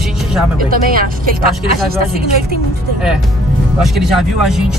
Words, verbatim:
gente já, meu bem. Eu também acho que ele tá... Acho que ele, a já gente tá seguindo ele tem muito tempo. É. Eu acho que ele já viu a gente